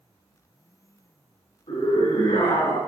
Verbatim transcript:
(no speech)